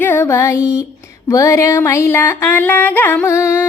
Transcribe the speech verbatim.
जवाई वर माईला आला घाम